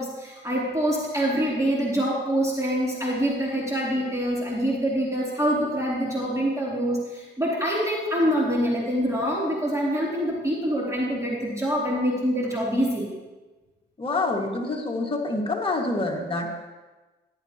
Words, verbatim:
I post every day the job postings, I give the H R details, I give the details how to crack the job interviews. But I think I'm not doing anything wrong because I'm helping the people who are trying to get the job and making their job easy. Wow, it is a source of income as well. That